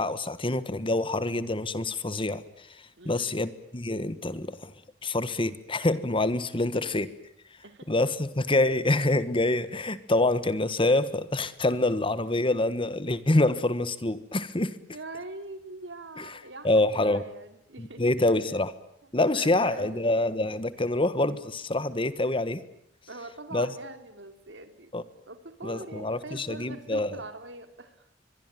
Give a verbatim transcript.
او ساعتين وكان الجو حر جدا والشمس فظيعة. بس يا ابني انت ال- الفار فين؟ المعلم سبلنتر فين؟ بس فجاي جاي طبعا كان نساية، فدخلنا العربية لأن لقينا الفار مسلوق. يا عيني يا يا اه حركة حرام. يعني. اتضايقت أوي الصراحة، لا مش يعني ده ده ده كان روح برضه الصراحة، اتضايقت أوي عليه. هو طبعا بس يعني، بس يعني اه اصل بس فار ما يعني تخيل عرفتش فار أجيب. مسلوق في العربية.